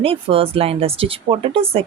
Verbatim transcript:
பண்ணி ஃபர்ஸ்ட் லைனில் ஸ்டிச் போட்டுட்டு செக்